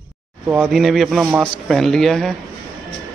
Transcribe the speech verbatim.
तो आदि ने भी अपना मास्क पहन लिया है।